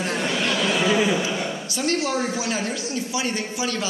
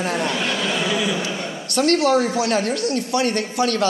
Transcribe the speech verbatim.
Some people already point out, here's something funny, thing, funny about